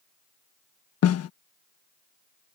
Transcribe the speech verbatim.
(no speech)